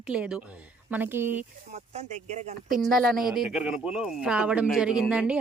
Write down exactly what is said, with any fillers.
లేదు, మనకి పిందెలు అనేది రావడం జరిగిందండి.